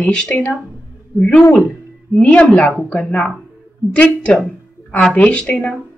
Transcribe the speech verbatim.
आदेश देना, रूल नियम लागू करना, डिक्टम आदेश देना,